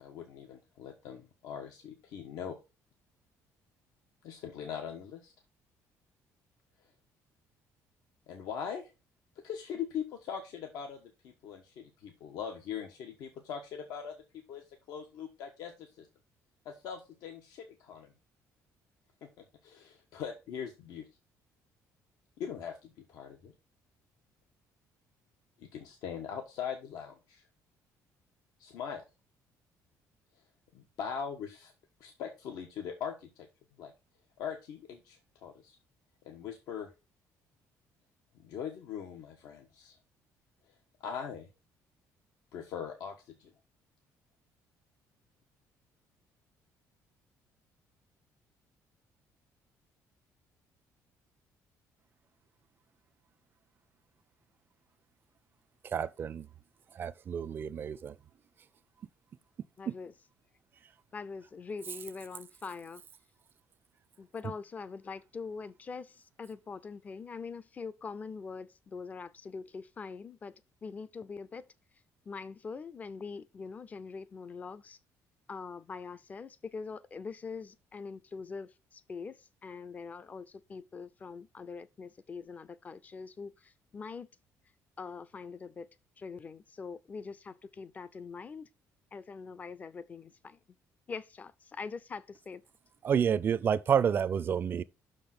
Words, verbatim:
I wouldn't even let them R S V P. No. They're simply not on the list. And why? Because shitty people talk shit about other people, and shitty people love hearing shitty people talk shit about other people. It's a closed-loop digestive system, a self-sustaining shit economy. But here's the beauty. You don't have to be part of it. You can stand outside the lounge, smile, bow res respectfully to the architecture, like R T H taught us, and whisper, "Enjoy the room, my friends. I prefer oxygen." Captain, absolutely amazing. That was, that was really, you were on fire. But also, I would like to address an important thing. I mean, a few common words, those are absolutely fine, but we need to be a bit mindful when we, you know, generate monologues uh, by ourselves, because uh, this is an inclusive space, and there are also people from other ethnicities and other cultures who might uh, find it a bit triggering. So we just have to keep that in mind, else otherwise everything is fine. Yes, Charles, I just had to say that. Oh yeah, dude, like part of that was on me.